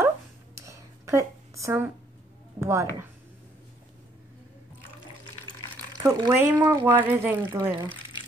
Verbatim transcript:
Put some water. Put way more water than glue.